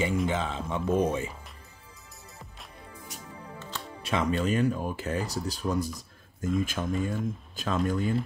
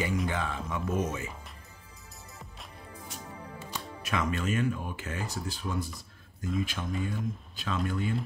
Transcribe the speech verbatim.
Gengar, my boy. Charmeleon, okay, so this one's the new Charmeleon. Charmeleon.